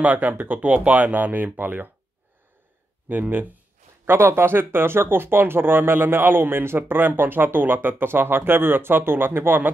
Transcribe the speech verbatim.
tämä kämpi, kun tuo painaa niin paljon. Niin, niin. Katsotaan sitten, jos joku sponsoroi meille ne alumiiniset Brempon satulat, että saadaan kevyet satulat, niin voimme